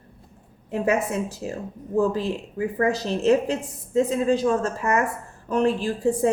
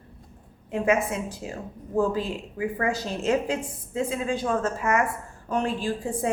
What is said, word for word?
invest into will be refreshing. If it's this individual of the past, only you could say